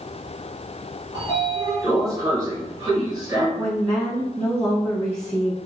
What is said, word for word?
Doors closing. Please stand. When man no longer received